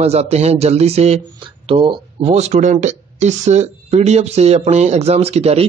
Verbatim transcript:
जाते हैं जल्दी से, तो वो स्टूडेंट इस पीडीएफ से अपने एग्ज़ाम्स की तैयारी